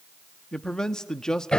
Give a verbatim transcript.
It prevents the just